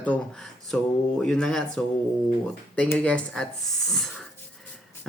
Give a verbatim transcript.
to. So, yun na nga. So, thank you guys at